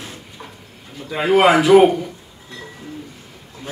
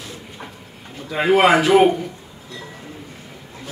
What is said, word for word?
Mutayi wanje oku